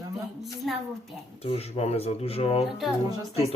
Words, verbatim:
Pięć. Znowu pięć. Tu już mamy za dużo. No to tu, może z tej